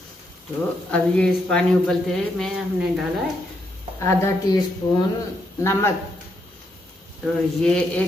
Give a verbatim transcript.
तो अब ये इस पानी उबलते में हमने डाला है आधा टी स्पून नमक, तो ये एक